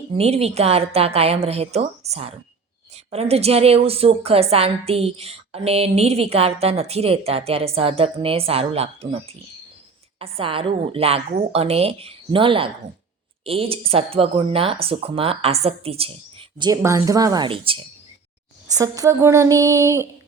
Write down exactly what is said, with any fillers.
નિર્વિકારતા કાયમ રહે તો સારું. પરંતુ જ્યારે એવું સુખ, શાંતિ અને નિર્વિકારતા નથી રહેતા ત્યારે સાધકને સારું લાગતું નથી. આ સારું લાગવું અને ન લાગવું એ જ સત્વગુણના સુખમાં આસક્તિ છે, જે બાંધવાવાળી છે. સત્વગુણની